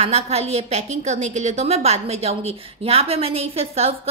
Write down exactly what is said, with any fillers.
खाना खा लिए, पैकिंग करने के लिए, तो मैं बाद में जाऊंगी। यहाँ पे मैंने इसे सर्व